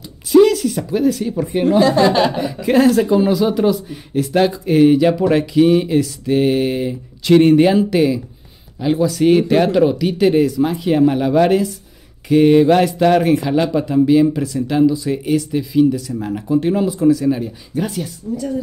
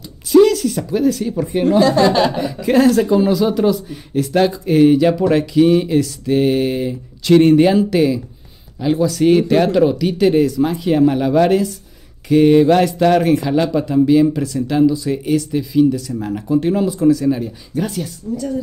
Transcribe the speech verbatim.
Sí, sí se puede, sí, ¿por qué no? Quédense con nosotros. Está eh, ya por aquí, este, Chirindeante, algo así, teatro, títeres, magia, malabares, que va a estar en Jalapa también presentándose este fin de semana. Continuamos con Escenaria. Gracias. Muchas gracias.